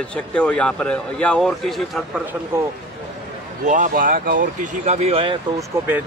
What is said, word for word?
सकते हो यहाँ पर, या और किसी थर्ड पर्सन को बुआ भाया का और किसी का भी है तो उसको भेज